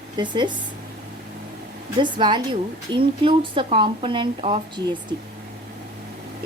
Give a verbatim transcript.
This is, this value includes the component of G S T.